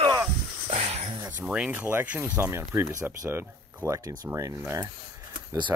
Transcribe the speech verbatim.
I got some rain collection. You saw me on a previous episode collecting some rain in there. This